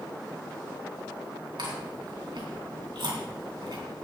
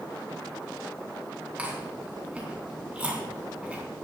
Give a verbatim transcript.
(no speech)